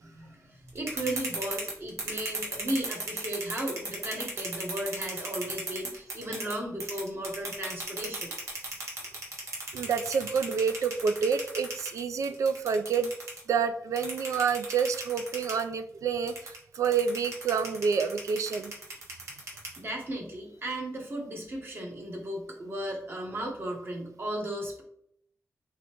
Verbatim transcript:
It really was. It made me appreciate how interconnected the world has always been, even long before modern transportation. That's a good way to put it. It's easy to forget that when you are just hopping on a plane for a week long vacation. Definitely. And the food description in the book were uh, mouth-watering. All those